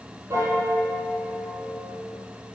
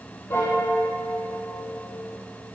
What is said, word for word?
(no speech)